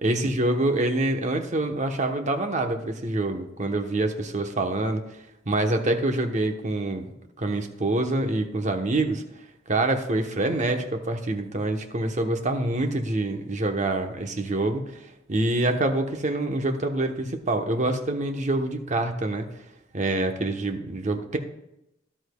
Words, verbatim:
Esse jogo, ele antes eu não achava eu dava nada pra esse jogo, quando eu via as pessoas falando, mas até que eu joguei com, com a minha esposa e com os amigos, cara, foi frenético a partida. Então a gente começou a gostar muito de, de jogar esse jogo e acabou que sendo um jogo de tabuleiro principal. Eu gosto também de jogo de carta, né? É, aquele de jogo.